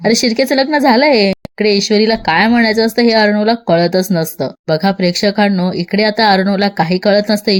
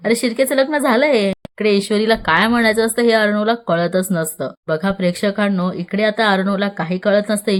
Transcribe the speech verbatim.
अरे शिर्केचं लग्न झालंय. इकडे ईश्वरीला काय म्हणायचं असतं हे अर्णवला कळतच नसतं. बघा प्रेक्षकांनो, इकडे आता अर्णवला काही कळत नसतं